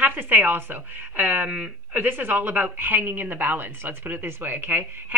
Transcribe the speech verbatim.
I have to say also, um, this is all about hanging in the balance. Let's put it this way, okay?